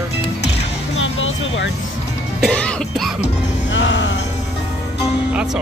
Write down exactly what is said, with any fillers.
Come on, balls or words. That's all.